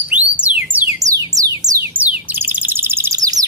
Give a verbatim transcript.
(no speech)